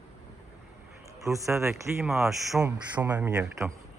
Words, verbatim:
Plus avec climat, shumë, shumë e mirë këtu.